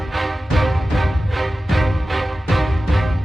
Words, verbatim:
(no speech)